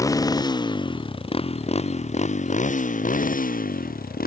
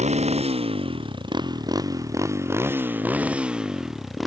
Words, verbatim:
(no speech)